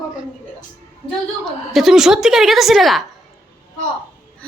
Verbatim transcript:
তুমি সত্যিকারে গেতেছিলে গা?